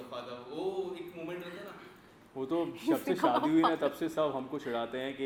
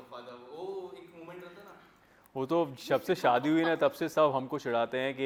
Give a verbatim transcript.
वो एक मोमेंट होता है ना, वो तो जब से शादी हुई ना तब से सब हमको चिढ़ाते हैं कि